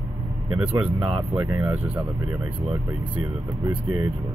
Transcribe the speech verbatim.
And this one's not flickering, that's just how the video makes it look, but you can see that the boost gauge